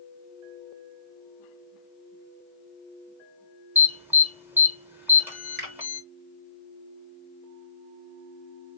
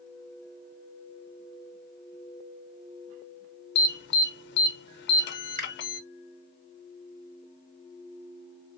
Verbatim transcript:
(no speech)